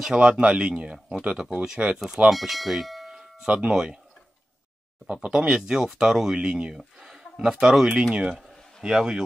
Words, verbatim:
Сначала одна линия, вот это получается с лампочкой с одной. А потом я сделал вторую линию. На вторую линию я вывел